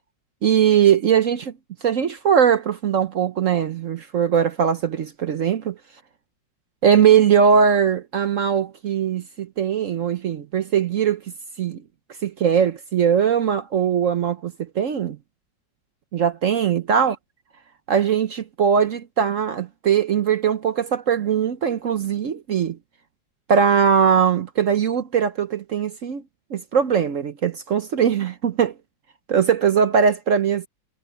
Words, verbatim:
E, e a gente, se a gente for aprofundar um pouco, né? Se a gente for agora falar sobre isso, por exemplo, é melhor amar o que se tem, ou enfim, perseguir o que se, que se quer, o que se ama, ou amar o que você tem, já tem e tal. A gente pode tá, ter, inverter um pouco essa pergunta, inclusive, para. Porque daí o terapeuta ele tem esse, esse problema, ele quer desconstruir, né? Então, se a pessoa aparece para mim